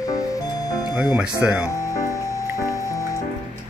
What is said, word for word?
아, 이거 맛있어요.